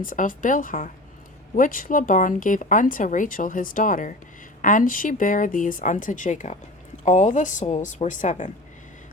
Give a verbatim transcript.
of Bilhah, which Laban gave unto Rachel his daughter, and she bare these unto Jacob. All the souls were seven.